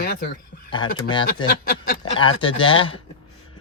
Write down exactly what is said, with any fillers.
Mather. Aftermath. After that.